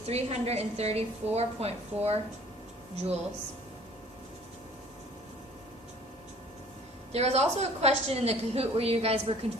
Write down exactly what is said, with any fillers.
three hundred thirty-four point four joules. There was also a question in the Kahoot where you guys were confused